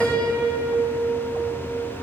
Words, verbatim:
(no speech)